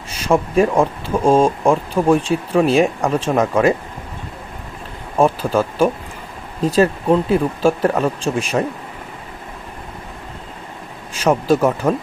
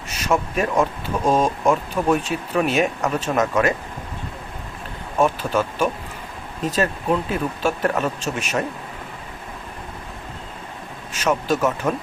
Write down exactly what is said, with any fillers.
শব্দের অর্থ ও অর্থ বৈচিত্র্য নিয়ে আলোচনা করে। অর্থতত্ত্ব নিচের কোনটি রূপতত্ত্বের আলোচ্য বিষয়? শব্দ গঠন,